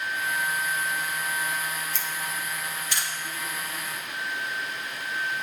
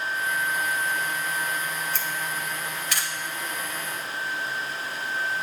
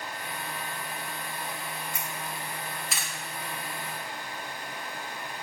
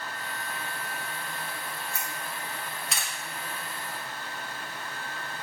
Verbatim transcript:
(no speech)